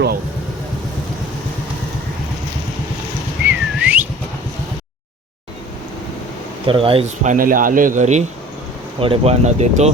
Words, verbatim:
Wow. तर guys finally आलोय घरी, वडेपाव देतो.